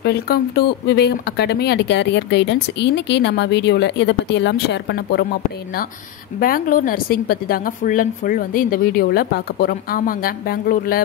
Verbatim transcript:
Welcome to Vivegam academy and carrier guidance. இன்றைக்கி நம்ம வீடியோவில் எதை பற்றி எல்லாம் ஷேர் பண்ண போகிறோம் அப்படின்னா, பெங்களூர் நர்சிங் பற்றி தாங்க ஃபுல் அண்ட் ஃபுல் வந்து இந்த வீடியோவில் பார்க்க போகிறோம். ஆமாங்க, பெங்களூரில்